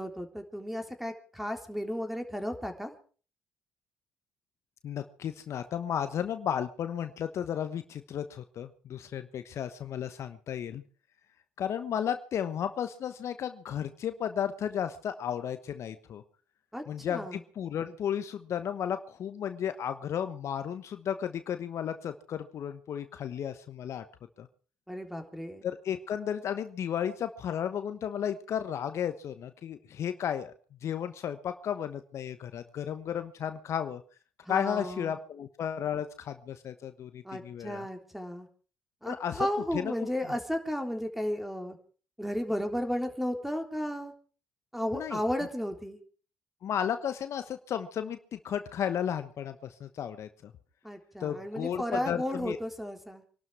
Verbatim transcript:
होतो. तर तुम्ही असं काय खास मेनू वगैरे ठरवता का? नक्कीच ना. आता माझं ना बालपण म्हटलं तर जरा विचित्रच होतं दुसऱ्यांपेक्षा असं मला सांगता येईल. कारण मला तेव्हापासूनच नाही का घरचे पदार्थ जास्त आवडायचे नाहीत हो. म्हणजे अच्छा. अगदी पुरणपोळी सुद्धा ना मला खूप म्हणजे आग्रह मारून सुद्धा कधी-कधी मला चतकर पुरणपोळी खाल्ली असं मला आठवतं. अरे बापरे! तर एकंदरीत आणि दिवाळीचा फराळ बघून तर मला इतका राग यायचो ना, की हे काय जेवण स्वयंपाक का बनत नाहीये घरात? गरम-गरम छान खावं. काय हा शिळा हां. फ फराळच खात बसायचा दोन्ही तिन्ही अच्छा, वेळा. अच्छा. अ, तर असं का कुठे हो? ना म्हणजे कुठे असं का? म्हणजे काही अ, घरी बरोबर बनत नव्हतं का आव नाही. आवडच नव्हती? मला कसं ना असं चमचमीत तिखट खायला लहानपणापासूनच आवडायचं. अच्छा तर आणि म्हणजे गोड फराळ पदार्थ गोड मी होतो सहसा.